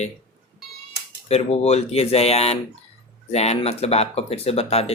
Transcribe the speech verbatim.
फिर वो बोलती है जयान, जयान मतलब आपको फिर से बता दे